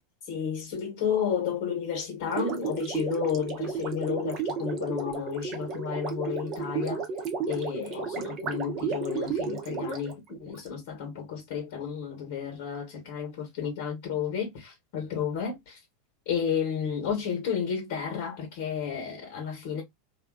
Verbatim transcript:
Sì, subito dopo l'università ho deciso di trasferirmi a Londra perché comunque non non riuscivo a trovare lavoro in Italia e insomma, come molti giovani alla fine italiani, mhmm, sono stata un po' costretta, no, a dover cercare opportunità altrove altrove. Ehm, ho scelto l'Inghilterra perché alla fine